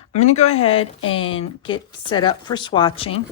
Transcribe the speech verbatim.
I'm going to go ahead and get set up for swatching.